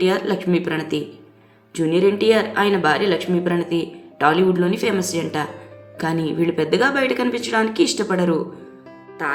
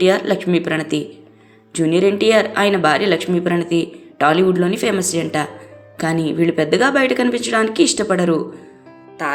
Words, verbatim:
ఎన్టీఆర్ లక్ష్మీ ప్రణతి. Junior NTR ఆయన భార్య లక్ష్మీ ప్రణతి టాలీవుడ్లోని famous జంట. కానీ వీళ్ళు పెద్దగా బయట కనిపించడానికి ఇష్టపడరు.